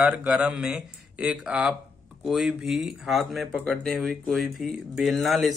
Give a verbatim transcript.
गरम में एक आप कोई भी हाथ में पकड़ते हुए कोई भी बेलना ले